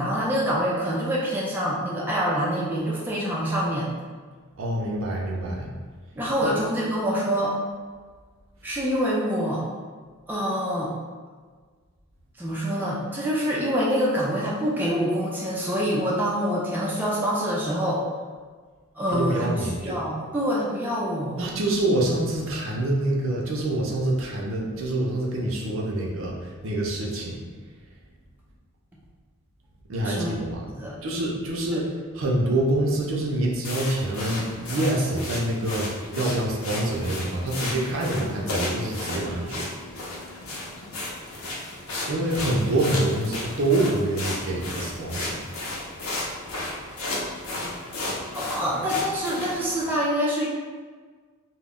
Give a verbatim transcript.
然后它那个岗位可能就会偏向那个爱尔兰那边，就非常上面。哦，明白明白。然后我的中介跟我说，是因为我，呃，怎么说呢？这就是因为那个岗位他不给我工签，所以我当我填了需要 sponsor 的时候，呃，他不要他不需你。要，对，他不要我。那就是我上次谈的那个，就是我上次谈的，就是我上次跟你说的那个那个事情，你还什么意记得吗？思？就是就是很多公司，就是你只要填了 yes，在那个要不要 sponsor 那个地方，他直接看着你看，直接就是直接让你去，因为很多很多公司都不愿意给一个 sponsor。呃，但但是但是四大应该是